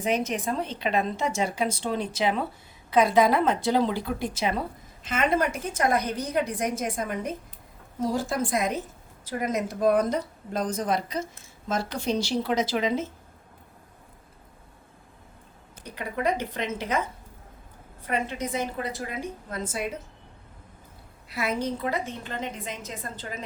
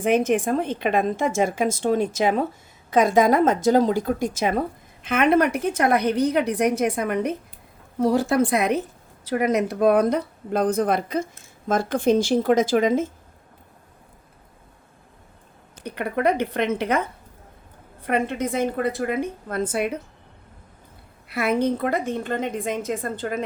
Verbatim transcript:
Design చేసాము. ఇక్కడంతా zircon stone ఇచ్చాము, కర్దానా మధ్యలో ముడికుట్టి ఇచ్చాము. హ్యాండ్ మట్టికి చాలా హెవీగా డిజైన్ చేసామండి. ముహూర్తం శారీ చూడండి ఎంత బాగుందో. బ్లౌజ్ వర్క్ వర్క్ ఫినిషింగ్ కూడా చూడండి. ఇక్కడ కూడా డిఫరెంట్గా ఫ్రంట్ డిజైన్ కూడా చూడండి. వన్ సైడ్ హ్యాంగింగ్ కూడా దీంట్లోనే డిజైన్ చేసాం చూడండి.